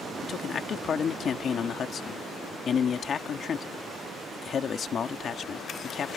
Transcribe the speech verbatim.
took an active part in the campaign on the Hudson and in the attack on Trenton. At the head of a small detachment, he captured